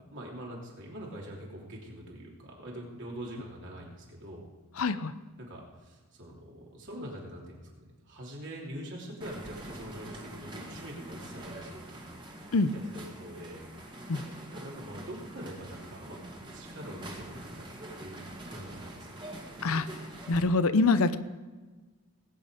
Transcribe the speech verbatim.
まあ今なんですか、今の会社は結構激務というか、割と労働時間が長いんですけど、はいはい。なんか、その、その中でなんて言いますかね、初め入社したてはめちゃくちゃその、趣味とか伝えうん。やってたところで、うん。なんかまあどっかでやっぱなんか、力を入れてくるっていう感じなんですね。あ、なるほど。今が